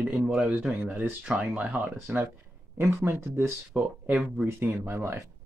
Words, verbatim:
in what I was doing, and that is trying my hardest. And I've implemented this for everything in my life.